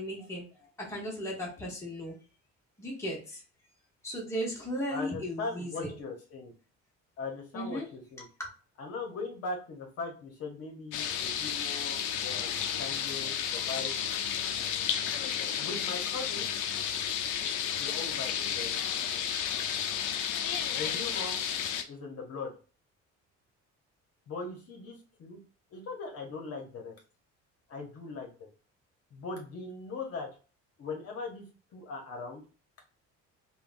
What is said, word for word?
anything, I can just let that person know. Do you get? So there's I clearly a understand what reason. you're saying. I understand what you're saying. And now going back to the fact you said maybe a bit more um, kindness, provide. With my cousin, the all vice versa. The humor is in the blood. But you see, these two, it's not that I don't like the rest. I do like them. But they know that whenever these two are around,